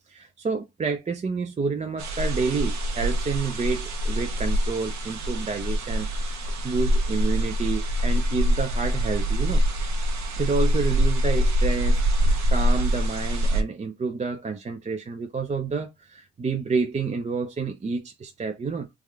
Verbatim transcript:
So practicing the Surya Namaskar daily helps in weight weight control, improve digestion, boost immunity, and keep the heart healthy. You know, it also reduce the stress, calm the mind, and improve the concentration because of the deep breathing involves in each step. You know,